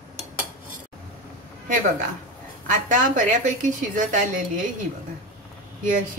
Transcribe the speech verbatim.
हे बघा आता बऱ्यापैकी शिजत आलेली आहे ही बघा, ही अशी